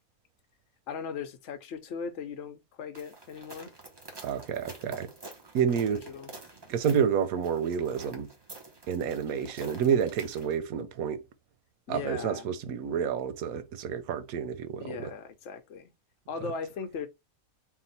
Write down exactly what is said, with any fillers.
I don't know. There's a texture to it that you don't quite get anymore. Okay, okay. And you, because some people go for more realism in the animation, and to me that takes away from the point of it. It's not Yeah, supposed to be real. It's a, it's like a cartoon, if you will. But yeah, exactly. Although I but think they're